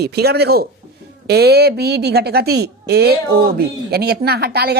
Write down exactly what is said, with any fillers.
Figure में देखो A B D घटेगा थी ए ओ बी, यानी इतना हटा लेगा।